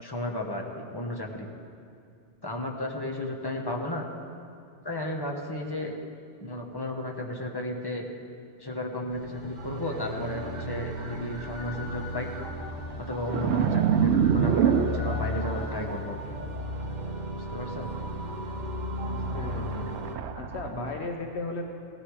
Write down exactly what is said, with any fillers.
সময় পাবো আর কি অন্য চাকরি। তা আমার তো আসলে এই সুযোগটা আমি পাবো না। তাই আমি ভাবছি যে মনে- কোনো না কোনো একটা বেসরকারিতে, বেসরকারি কোম্পানিতে চাকরি করব, তারপরে হচ্ছে যদি সম্ভব সুযোগ পাই অথবা অন্য কোনো চাকরিতে ঢুকবো, তারপরে হচ্ছে বা বাইরে যাওয়ার ট্রাই করবো আর কি। বুঝতে পারছো? হুম হুম। আচ্ছা, বাইরে যেতে হলে